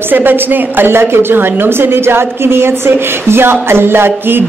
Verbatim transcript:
से बचने, अल्लाह के जहन्नुम से निजात की नीयत से, या अल्लाह की